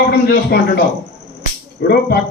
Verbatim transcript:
చేసుకుంటున్నావు ఇప్పుడు